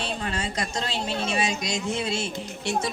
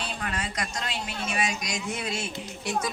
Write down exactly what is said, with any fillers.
கத்தரும் என்மை நினைவா இருக்கிற தேவரே என்